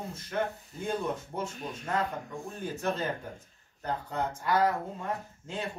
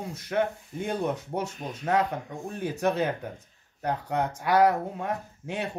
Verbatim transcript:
مشا ليلوش بولش بولش ناقن حقول لي تغير تلت تاقا تعا هما نيخو